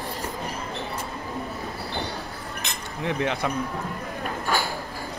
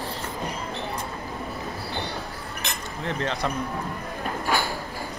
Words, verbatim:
Ini lebih asam